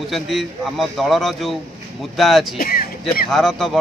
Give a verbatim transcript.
आम दलर जो मुद्दा अच्छी जे भारत